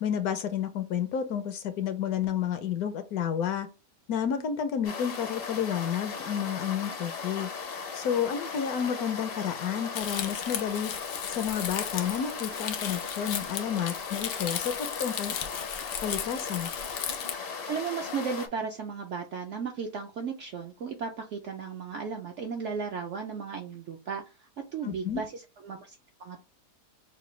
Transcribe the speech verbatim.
May nabasa rin akong kwento tungkol sa pinagmulan ng mga ilog at lawa na magandang gamitin para ipaliwanag ang mga anyong tubig. So, ano kaya ang magandang paraan para mas madali sa mga bata na makita ang koneksyon ng alamat na ito sa totoong kal- kalikasan? Alam mo, mas madali para sa mga bata na makita ang koneksyon kung ipapakita na ang mga alamat ay naglalarawan ng mga anyong lupa at tubig Mhm. base sa pagmamasid ng mga